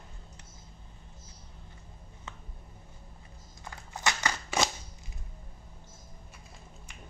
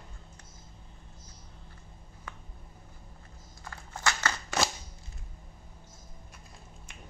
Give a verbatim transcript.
(no speech)